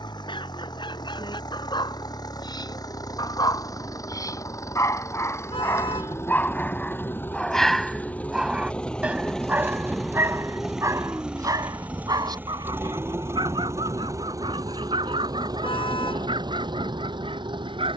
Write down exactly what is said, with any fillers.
(no speech)